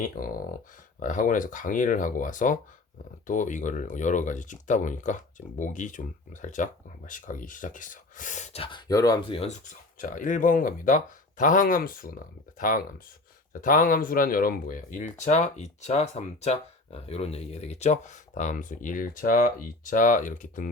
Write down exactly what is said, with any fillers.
어, 학원에서 강의를 하고 와서 어, 또 이거를 여러 가지 찍다 보니까 지금 목이 좀 살짝 마식하기 시작했어. 자, 여러 함수 연속성. 자, 일 번 갑니다. 다항함수 나옵니다. 다항함수. 자, 다항함수란 여러분 뭐예요? 일 차, 이 차, 삼 차 아, 이런 얘기가 되겠죠. 다함수 일 차, 이 차 이렇게 등